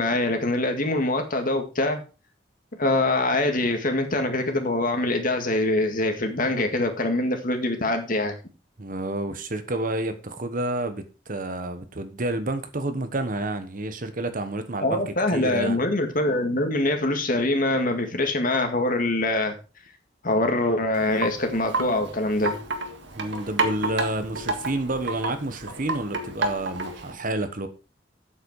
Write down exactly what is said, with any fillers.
معايا، لكن القديم والمقطع ده وبتاع آه عادي، فاهم انت، انا كده كده بعمل ايداع زي زي في البنك كده، والكلام من ده فلوس دي بتعدي يعني. آه، والشركة بقى هي بتاخدها بت... بتوديها للبنك تاخد مكانها، يعني هي الشركة لها تعاملات مع البنك اه كتير سهلة، يعني. المهم المهم ان هي فلوس سليمة، ما بيفرقش معاها حوار ال حوار آه، ناس كانت مقطوعة والكلام ده. مم، طب والمشرفين بقى بيبقى معاك مشرفين ولا بتبقى مع حالك له؟